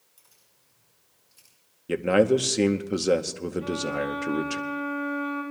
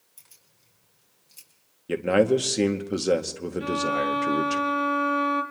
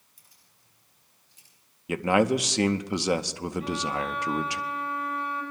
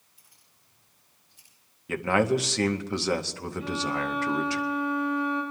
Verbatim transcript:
Yet neither seemed possessed with a desire to return.